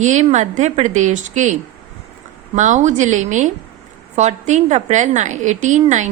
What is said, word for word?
ये मध्य प्रदेश के मऊ जिले में चौदह अप्रैल अठारह सौ